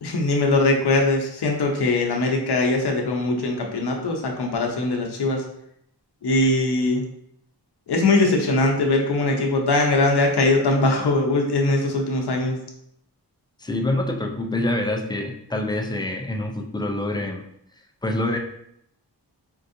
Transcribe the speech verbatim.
Ni me lo recuerdes. Siento que el América ya se alejó mucho en campeonatos a comparación de las Chivas. Y es muy decepcionante ver cómo un equipo tan grande ha caído tan bajo en estos últimos años. Sí, bueno, no te preocupes, ya verás que tal vez eh, en un futuro logre, pues logre